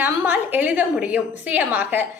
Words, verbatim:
நம்மால் எழுத முடியும் சுயமாக.